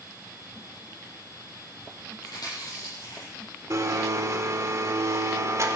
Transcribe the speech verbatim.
(no speech)